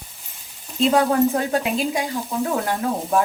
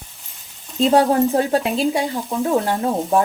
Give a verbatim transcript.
ಇವಾಗ ಒಂದು ಸ್ವಲ್ಪ ತೆಂಗಿನಕಾಯಿ ಹಾಕ್ಕೊಂಡು ನಾನು